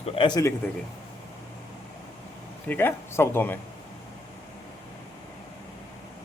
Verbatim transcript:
तो ऐसे लिख देंगे, ठीक है, शब्दों में।